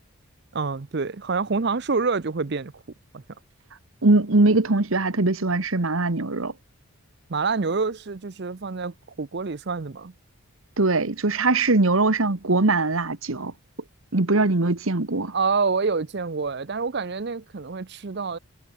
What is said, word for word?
嗯，对，好像红糖受热就会变苦，好像我们我们一个同学还特别喜欢吃麻辣牛肉。麻辣牛肉是就是放在火锅里涮的吗？对，就是它是牛肉上裹满了辣椒，你不知道你有没有见过？哦，我有见过哎，但是我感觉那个可能会吃到。